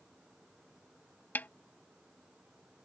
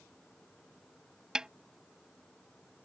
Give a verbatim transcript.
(no speech)